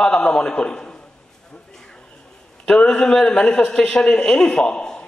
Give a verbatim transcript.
আমরা মনে করি টেরোরিজমের ম্যানিফেস্টেশন ইন এনি ফর্ম